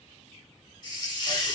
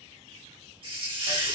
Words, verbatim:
(no speech)